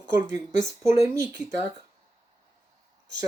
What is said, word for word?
cokolwiek, bez polemiki, tak?